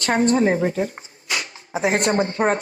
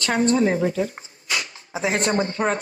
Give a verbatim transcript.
छान झालंय बेटर. आता ह्याच्यामध्ये थोडा